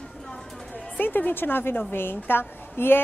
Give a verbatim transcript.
cento e vinte e nove reais e noventa centavos e é